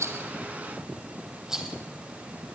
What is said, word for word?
(no speech)